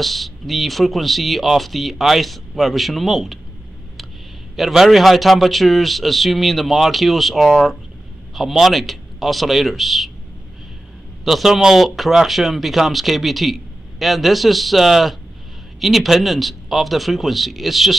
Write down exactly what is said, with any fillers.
the frequency of the ith vibrational mode. At very high temperatures, assuming the molecules are harmonic oscillators, the thermal correction becomes K B T, and this is uh, independent of the frequency. It's just